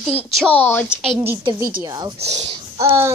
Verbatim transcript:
the charge ended the video. Um,